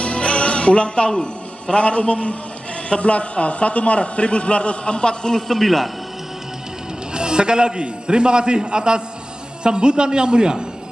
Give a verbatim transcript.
Ulang tahun serangan umum sebelas, uh, satu Maret seribu sembilan ratus empat puluh sembilan. Sekali lagi, terima kasih atas sambutan yang meriah.